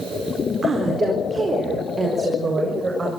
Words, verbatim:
I don't care, answered Lloyd, her